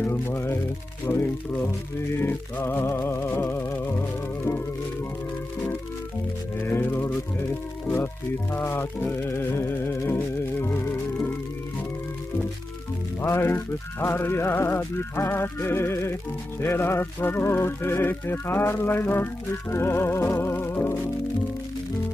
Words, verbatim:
el maestro improvisa, el orchestra si tace, ma in quest'aria di pace c'è la sua voce che parla ai nostri cuori.